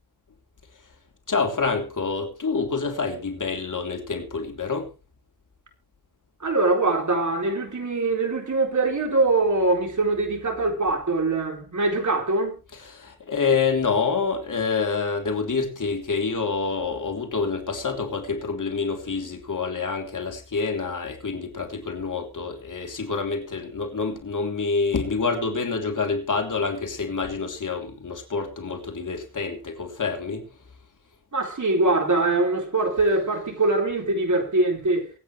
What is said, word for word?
Ciao Franco, tu cosa fai di bello nel tempo libero? Allora, guarda, negli ultimi- nell'ultimo periodo mi sono dedicato al paddle. Mai giocato? Eh, no, eh, devo dirti che io ho avuto nel passato qualche problemino fisico alle anche alla schiena e quindi pratico il nuoto e sicuramente no- non, non mi, mi guardo bene a giocare il paddle anche se immagino sia uno sport molto divertente, confermi? Ma sì, guarda, è uno sport particolarmente divertente.